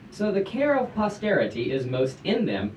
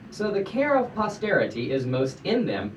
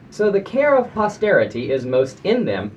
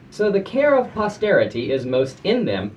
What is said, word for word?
So the care of posterity is most in them